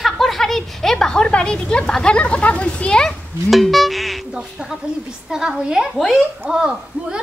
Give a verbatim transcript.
শাকৰ হাৰিত এই বাহৰ বাৰী দিকলে বাগানৰ কথা কৈছে দহ টাকা থলি বিশ টাকা হয়ে হই অ মই